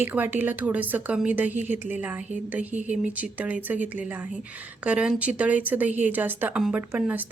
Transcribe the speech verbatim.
एक वाटीला थोडंसं कमी दही घेतलेलं आहे. दही हे मी चितळेचं घेतलेलं आहे, कारण चितळेचं दही हे जास्त आंबट पण नसतं